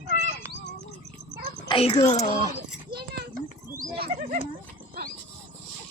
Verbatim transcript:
ऐक